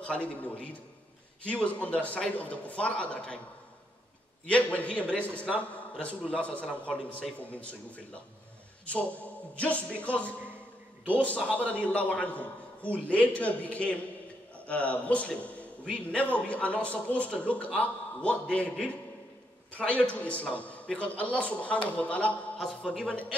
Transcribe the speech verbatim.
Khalid ibn Walid. He was on the side of the kuffar at that time. Yet when he embraced Islam, Rasulullah sallallahu alaihi wasallam called him Sayfun min Suyufillah. So just because those Sahaba radiallahu anhum who later became uh, Muslim, we never, we are not supposed to look at what they did prior to Islam, because Allah subhanahu wa ta'ala has forgiven